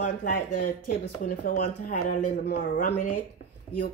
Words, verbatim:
Want like the tablespoon, if you want to add a little more rum in it, you